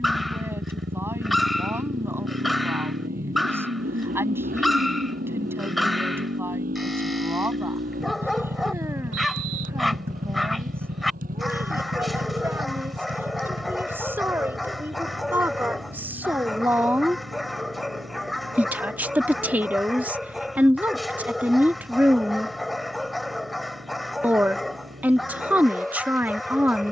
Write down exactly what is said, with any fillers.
where to find one of the brownies, and he can tell you where to find his brother. Here, cried the boys. Wonderful brownies. I'm sorry we have forgot so long. He touched the potatoes and looked at the neat room. Or and Tommy trying on